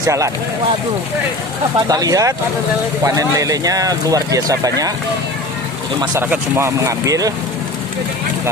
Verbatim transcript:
jalan. Kita lihat panen lelenya luar biasa banyak. Ini masyarakat semua mengambil.